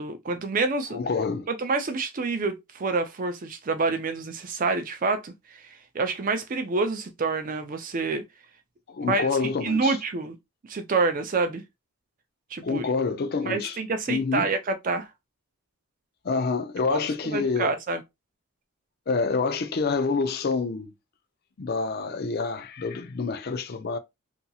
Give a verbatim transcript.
Quanto menos, Concordo. quanto mais substituível for a força de trabalho e menos necessária, de fato, eu acho que mais perigoso se torna você, mais Concordo, assim, Tomás. inútil se torna, sabe? Tipo, Concordo mais tem totalmente. que aceitar e Uhum. acatar. Aham. Eu Como acho isso vai que ficar, sabe? é, eu acho que a revolução da I A do, do mercado de trabalho